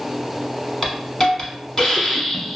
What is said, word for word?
(no speech)